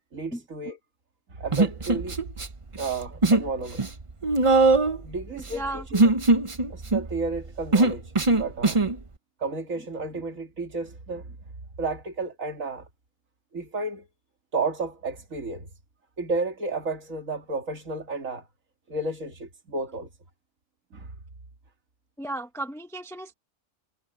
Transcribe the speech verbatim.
leads to a effectively uh, environment. No. Degrees may Yeah. teach us the theoretical knowledge, but uh, communication ultimately teaches the practical and uh, refined thoughts of experience. It directly affects the professional and uh, relationships both also. Yeah, communication is